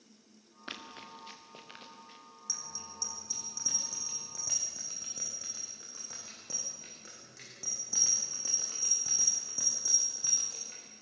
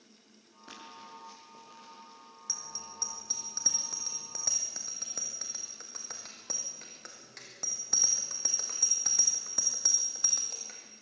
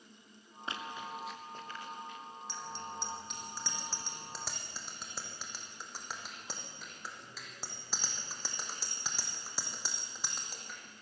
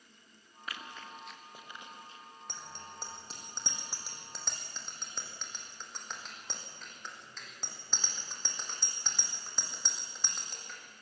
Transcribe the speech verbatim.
(no speech)